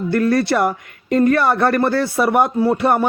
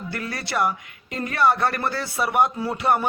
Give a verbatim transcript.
दिल्लीच्या इंडिया आघाडीमध्ये सर्वात मोठं